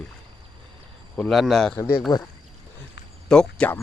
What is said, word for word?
คนล้านนาเขาเรียกว่าตกจำ